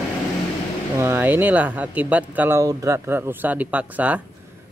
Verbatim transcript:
Wah, inilah akibat kalau drat-drat rusak dipaksa.